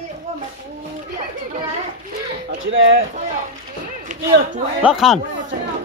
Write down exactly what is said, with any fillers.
好吃嘞！来看。